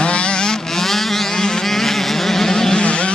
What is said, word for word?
(no speech)